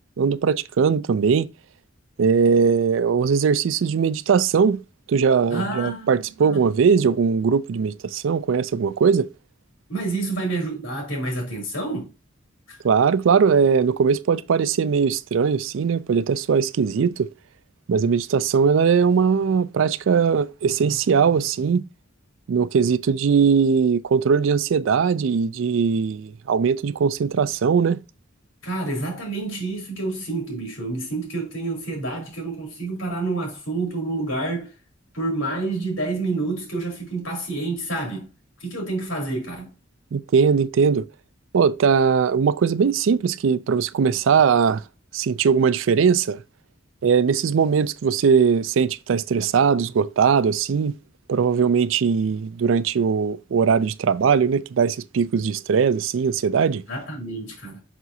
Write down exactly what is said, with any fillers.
Eu ando praticando também é, os exercícios de meditação. Tu já, já Ah, participou alguma vez de algum grupo de meditação? Conhece alguma coisa? mas isso vai me ajudar a ter mais atenção? Claro, claro. É, no começo pode parecer meio estranho, assim, né? Pode até soar esquisito, mas a meditação ela é uma prática essencial, assim, no quesito de controle de ansiedade e de aumento de concentração, né? Cara, exatamente isso que eu sinto, bicho. Eu me sinto que eu tenho ansiedade, que eu não consigo parar num assunto ou num lugar por mais de dez minutos que eu já fico impaciente, sabe? O que que eu tenho que fazer, cara? Entendo, entendo. Pô, tá uma coisa bem simples que para você começar a sentir alguma diferença é nesses momentos que você sente que está estressado, esgotado, assim, provavelmente durante o, o horário de trabalho, né, que dá esses picos de estresse, assim, ansiedade. Exatamente, cara.